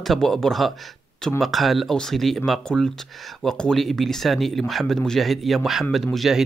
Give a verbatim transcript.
برهاء ثم قال: أوصلي ما قلت وقولي بلساني لمحمد مجاهد: يا محمد مجاهد